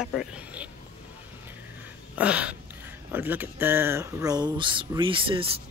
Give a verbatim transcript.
separate. Uh, look at the Rose Reese's